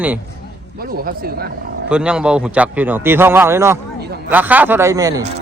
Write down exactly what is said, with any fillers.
นี่บ่รู้ครับซื้อมาเพิ่นยังบ่หูจักอยู่เนาะตีทองว่างเลยเนาะราคาเท่าใดแม่นี่